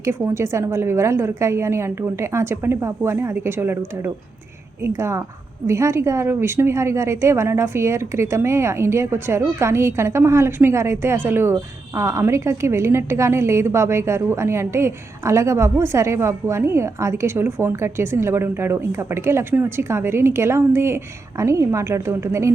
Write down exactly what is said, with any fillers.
కి ఫోన్ చేశాను, వాళ్ళ వివరాలు దొరికాయి అని అంటూ ఉంటే ఆ చెప్పండి బాబు అని ఆదికేశవులు అడుగుతాడు. ఇంకా విహారీ గారు విష్ణు విహారీ గారు అయితే వన్ అండ్ హాఫ్ ఇయర్ క్రితమే ఇండియాకి వచ్చారు, కానీ కనక మహాలక్ష్మి గారు అయితే అసలు అమెరికాకి వెళ్ళినట్టుగానే లేదు బాబాయ్ గారు అని అంటే అలాగా బాబు, సరే బాబు అని ఆదికేశవులు ఫోన్ కట్ చేసి నిలబడి ఉంటాడు. ఇంకా అప్పటికే లక్ష్మి వచ్చి కావేరి నీకు ఎలా ఉంది అని మాట్లాడుతూ ఉంటుంది.